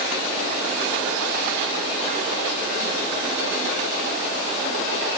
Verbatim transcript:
(no speech)